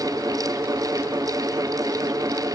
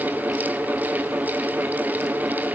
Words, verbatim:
(no speech)